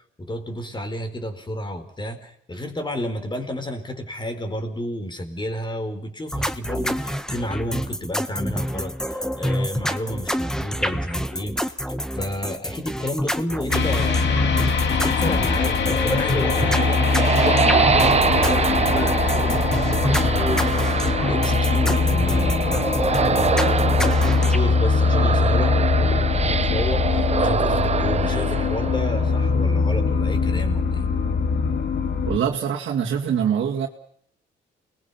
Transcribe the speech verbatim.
وتقعد تبص عليها كده بسرعة وبتاع، غير طبعا لما تبقى انت مثلا كاتب حاجة برضو ومسجلها وبتشوفها، دي برضو في معلومة ممكن تبقى انت عاملها غلط، آه معلومة مش مظبوطة مش عارف ايه. فاكيد الكلام ده كله انت اكيد فرق معاك. طب انا عايز اقول لك على حاجة، في واحد صاحبي عمل بيمشي كتير يعني، راح شوف بس عشان يسرع شوية عشان تاخد الكورة. شايف الحوار ده صح ولا غلط ولا اي كلام ولا ايه؟ والله بصراحة أنا شايف إن الموضوع ده